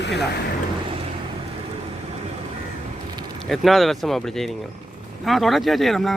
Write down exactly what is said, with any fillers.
எத்தனாவது வருஷமா அப்படி செய்கிறீங்க? நான் தொடர்ச்சியாக செய்கிறோம்.